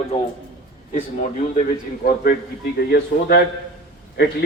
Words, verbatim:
इस मॉड्यूल ਦੇ ਵਿੱਚ ਇਨਕੋਰਪੋਰੇਟ ਕੀਤੀ ਗਈ ਹੈ ਸੋ ਦੈਟ